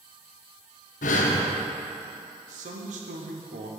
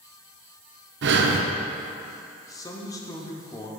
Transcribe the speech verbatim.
Some story for